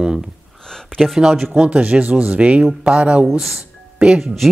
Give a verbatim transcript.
mundo. Porque, afinal de contas, Jesus veio para os perdidos.